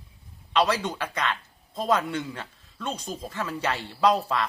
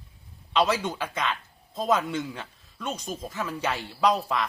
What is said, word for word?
เอาไว้ดูดอากาศเพราะว่าหนึ่งเนี่ยลูกสูบของท่านมันใหญ่เบ้าฝา